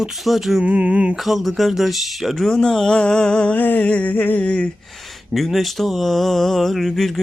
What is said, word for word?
Umutlarım kaldı kardeş yarına, hey, hey. Güneş doğar bir gün.